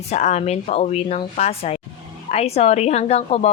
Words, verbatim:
sa amin pauwi ng Pasay. Ay sorry, hanggang Cubao